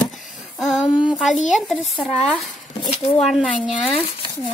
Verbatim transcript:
um, kalian terserah itu warnanya.